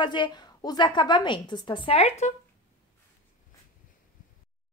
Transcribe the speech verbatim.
fazer os acabamentos, tá certo?